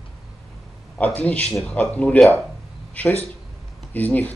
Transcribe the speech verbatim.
отличных от нуля шесть, из них